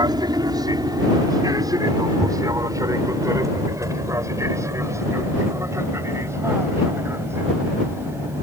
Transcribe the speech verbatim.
Sì, chiede se non possiamo lasciare incontrare tutti i fasi che si